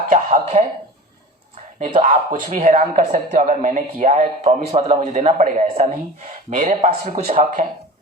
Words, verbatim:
क्या हक है? नहीं तो आप कुछ भी हैरान कर सकते हो, अगर मैंने किया है प्रॉमिस मतलब मुझे देना पड़ेगा, ऐसा नहीं, मेरे पास भी कुछ हक है।